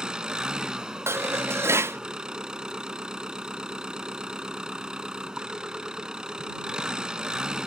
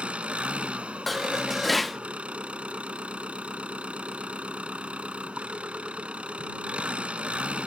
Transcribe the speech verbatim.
(no speech)